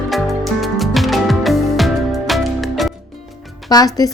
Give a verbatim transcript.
पाच ते